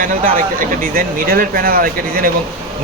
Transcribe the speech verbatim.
প্যানেলটা আরেকটা একটা ডিজাইন, মিডলের প্যানেল আরেকটা ডিজাইন এবং